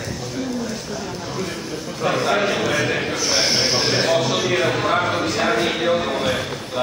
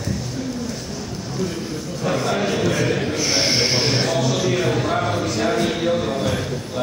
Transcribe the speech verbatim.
Posso dire un altro di